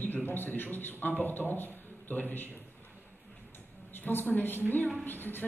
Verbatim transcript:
Je pense que c'est des choses qui sont importantes de réfléchir. Je pense qu'on a fini, hein. Puis, de toute façon,